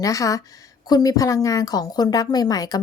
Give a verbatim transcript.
นะคะคุณมีพลังงานของคนรักใหม่ๆกำ